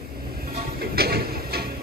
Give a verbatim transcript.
(no speech)